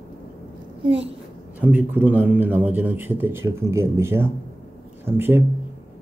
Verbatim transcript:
네. 삼십구로 나누면 나머지는 최대 제일 큰 게 몇이야? 삼십?